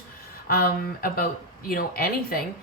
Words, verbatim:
um, about, you know, anything.